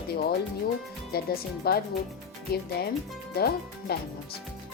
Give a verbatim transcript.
They all knew that the Sindbad would give them the diamonds.